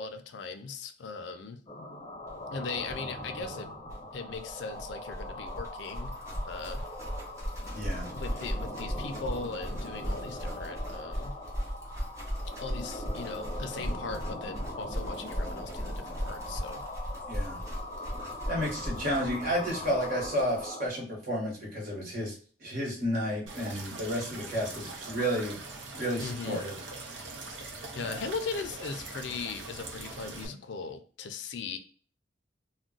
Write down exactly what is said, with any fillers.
a lot of times. Um, and they, I mean, I guess it it makes sense. Like you're going to be working, uh, yeah, with the with these people and doing all these different, um, all these, you know, the same part, but then also watching everyone else do the different parts. So yeah, that makes it challenging. I just felt like I saw a special performance because it was his his night, and the rest of the cast was really really supportive. Yeah, Hamilton is, is pretty is a pretty fun musical to see.